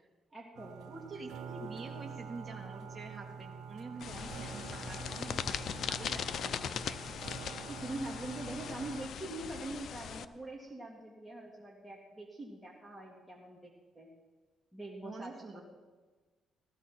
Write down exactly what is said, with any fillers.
একদম। ওর যে রিসেন্টলি বিয়ে হইছে তুমি জানো? ওর যে হাসব্যান্ড উনিও কিন্তু অনেক হ্যান্ডসাম আর অনেক নাইস, ভালোই লাগছে জিনিসটা দেখে। তুমি হাসবেন্ডকে দেখেছো? আমি দেখিনি, বাট আমি প্রায় মানে পড়েছিলাম যে বিয়ে হয়েছে, বাট দেখিনি, দেখা হয়নি কেমন দেখতে। দেখবো অনেক সার্চ সুন্দর। করে।